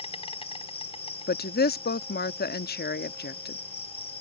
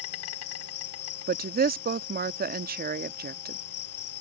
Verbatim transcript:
But to this both Martha and Cherry objected.